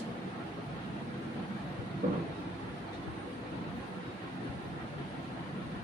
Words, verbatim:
(no speech)